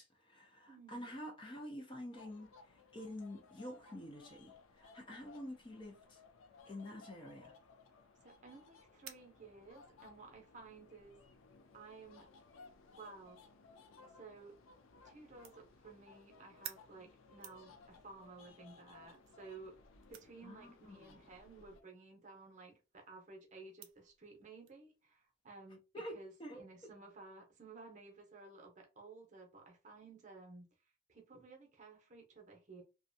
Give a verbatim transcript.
Mm. And how, how are you finding in your community? How long have you lived in that area? So only three years, and what I find is I'm, well, so two doors up from me I have like now a farmer living there, so between like me and him we're bringing down like the average age of the street maybe, um because you know some of our some of our neighbors are a little bit older, but I find um people really care for each other here.